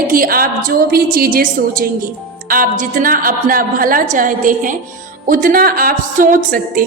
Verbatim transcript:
कि आप जो भी चीज़ें सोचेंगे, आप जितना अपना भला चाहते हैं उतना आप सोच सकते हैं।